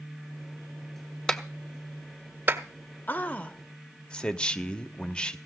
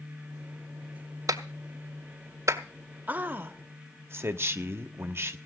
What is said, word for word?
"Ah," said she when she